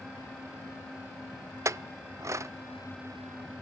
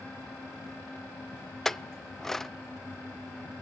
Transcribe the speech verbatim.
(no speech)